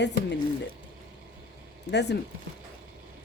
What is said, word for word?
لازم ال... لازم